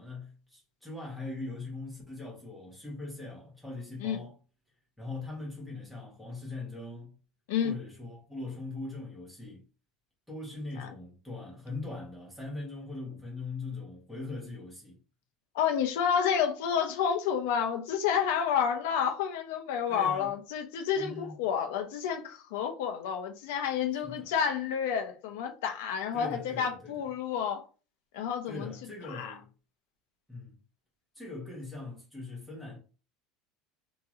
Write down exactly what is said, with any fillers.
那之外还有一个游戏公司叫做 Supercell 超级细嗯胞，然后他们出品的像《皇室战争》或嗯者说《部落冲突》这种游戏，都是那啊种短很短的三分钟或者五分钟这种回合制游戏。哦，你说到这个部落冲突嘛，我之前还玩儿呢，后面就没玩儿了。对呀，最最最近不嗯，火了，之前可火了。我之前还研究个是的，战略，怎么打，然后对的，还在家对的，对的，部落，然后怎对的，么去这个，打。嗯，这个更像就是芬兰。